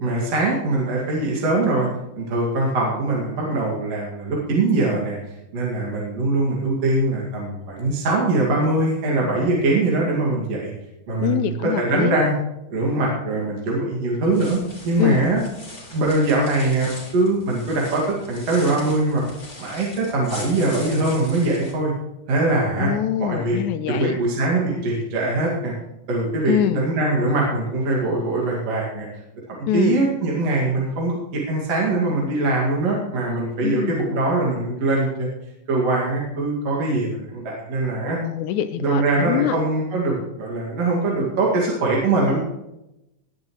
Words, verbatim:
Mà sáng mình lại phải dậy sớm rồi, bình thường văn phòng của mình bắt đầu làm là lúc chín giờ nè, nên là mình luôn luôn mình ưu tiên là tầm khoảng sáu giờ ba mươi hay là bảy giờ kém gì đó để mà mình dậy, mà Ừm, vậy mình cũng có thể hợp đánh lý. răng, rửa mặt rồi mình chuẩn bị nhiều thứ nữa. Nhưng mà Ừm. á, b dạo này nè, cứ mình cứ đặt báo thức khoảng sáu giờ ba mươi nhưng mà mãi tới tầm bảy giờ bảy giờ hơn mình mới dậy thôi. Thế là á, mọi Ồ, việc ra là chuẩn bị vậy. buổi sáng nó bị trì trệ hết nè, từ cái việc Ừm. đánh răng rửa mặt mình cũng phải vội vội vàng vàng nè, rồi thậm chí Ừm. á, những ngày mình không có kịp ăn sáng để mà mình đi làm luôn đó, mà mình phải giữ Ừm. cái bụng đói rồi mình lên trên cơ quan á, cứ có cái gì mình ăn đại nên là á, Ồ, nếu vậy thì đâm mệt ra nó lắm lại á. không có được, gọi là, nó hông có được tốt cho sức khỏe của mình lắm.